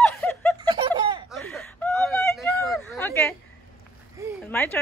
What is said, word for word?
Oh my god. Okay. It's my turn.